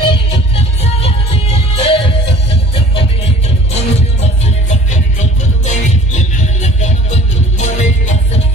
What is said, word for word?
(no speech)